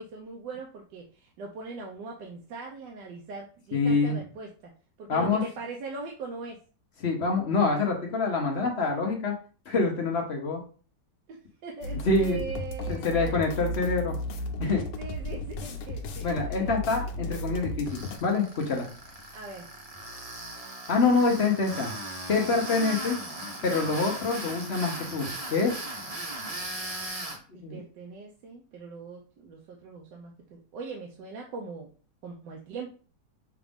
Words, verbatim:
Son muy buenos porque lo ponen a uno a pensar y a analizar sí. tanta respuesta. Porque vamos, lo que te parece lógico no es. Sí, vamos. No, hace ratico la, la manzana estaba lógica, pero usted no la pegó. Sí, sí. Se le desconectó el cerebro. Sí, sí, sí, sí, sí. Bueno, esta está entre comillas difícil, ¿vale? Escúchala. A ver. Ah, no, no, esta, esta, esta. Te pertenece, pero los otros lo usan más que tú. ¿Qué es? Pertenece, pero los, los otros lo usan más que tú. Oye, me suena como, como el tiempo.